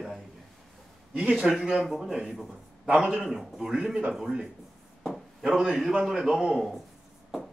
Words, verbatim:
이게 제일 중요한 부분이에요. 이 부분. 나머지는요. 논리입니다. 논리. 여러분들 일반 논에 너무